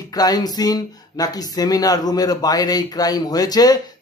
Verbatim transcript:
crime scene নাকি seminar রুমের বাইরেই ক্রাইম হয়েছে